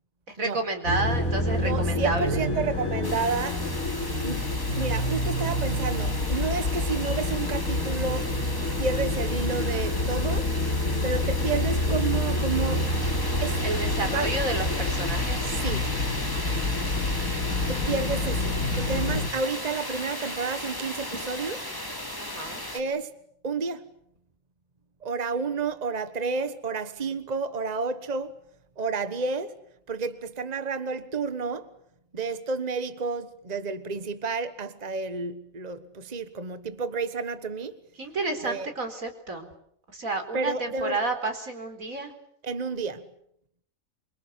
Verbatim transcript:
¿Es No, recomendada? Entonces, no, cien por ¿recomendable? ciento recomendada. Mira, justo estaba pensando, no es que si no ves un capítulo pierdes el hilo de todo, pero te pierdes como, como, es, El va- desarrollo de los personajes. sí, te pierdes eso. Porque además, ahorita la primera temporada son quince episodios, Ajá. es un día. Hora uno, hora tres, hora cinco, hora ocho, hora diez, porque te están narrando el turno de estos médicos, desde el principal hasta el, lo, pues sí, como tipo Grey's Anatomy, Qué interesante de, concepto. O sea, una pero de verdad, temporada pasa en un día. en un día.